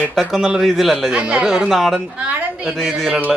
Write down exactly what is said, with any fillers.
ഇട്ടൊക്കെ എന്നുള്ള രീതിയിലല്ല ചെയ്യുന്നത്, ഒരു നാടൻ രീതിയിലുള്ള